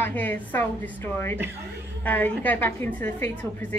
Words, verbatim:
Right here, soul destroyed. Uh, you go back into the fetal position.